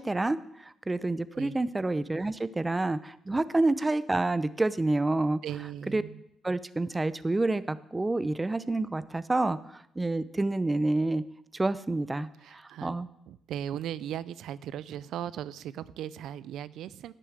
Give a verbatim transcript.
때랑 그래도 인제 네. 프리랜서로 일을 하실 때랑 확연한 차이가 느껴지네요. 그래서 네. 그걸 지금 잘 조율해 갖고 일을 하시는 것 같아서 예 듣는 내내 좋았습니다. 아 어 네. 오늘 이야기 잘 들어 주셔서 저도 즐겁게 잘 이야기했습